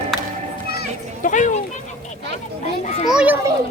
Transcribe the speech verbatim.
Ito kayo. Oh, yung